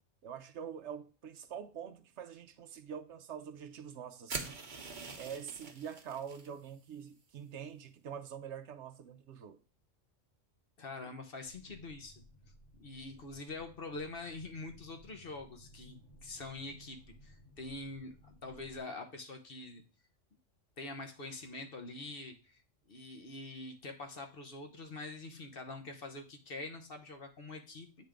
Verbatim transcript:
Eu acho que é o, é o principal ponto que faz a gente conseguir alcançar os objetivos nossos, assim, é seguir a call de alguém que, que entende, que tem uma visão melhor que a nossa dentro do jogo. Caramba, faz sentido isso. E inclusive é o problema em muitos outros jogos que, que são em equipe. Tem talvez a, a pessoa que tenha mais conhecimento ali e, e quer passar para os outros, mas enfim, cada um quer fazer o que quer e não sabe jogar como equipe.